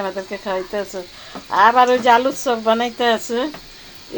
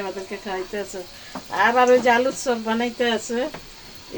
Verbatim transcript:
আমাদেরকে খাইতে আছে। আবার ওই যে আলুর চপ বানাইতে আছে।